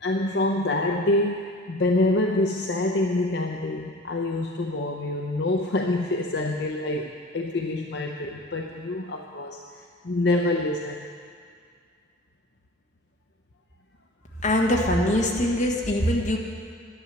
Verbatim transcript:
And from that day, whenever we sat in the canteen, I used to warn you, no funny face until I, I finish my drink. But you, of course, never listen. And the funniest thing is, even you